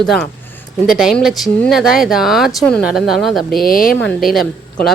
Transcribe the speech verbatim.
தான் இந்த டைமில் சின்னதாக ஏதாச்சும் ஒன்று நடந்தாலும் அது அப்படியே மண்டையில் குழா